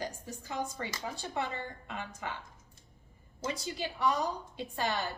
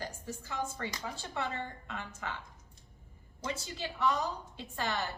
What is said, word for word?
this. This calls for a bunch of butter on top. Once you get all, it's a